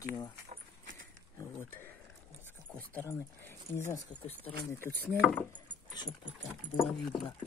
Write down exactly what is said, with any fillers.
дело. Вот. С какой стороны. Не знаю, с какой стороны тут снять, чтобы это было видно.